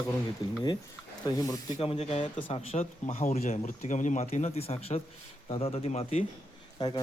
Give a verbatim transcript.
करून घेतील म्हणजे. तर ही मृत्तिका म्हणजे काय आहे तर साक्षात महाऊर्जा आहे. मृत्तिका म्हणजे माती ना, ती साक्षात दादा आता ती माती काय